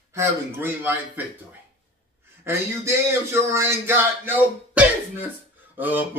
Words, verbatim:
having green light victory. And you damn sure ain't got no business up